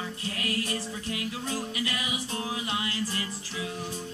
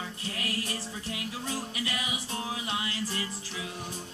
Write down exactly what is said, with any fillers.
K is for kangaroo and L is for lions, it's true.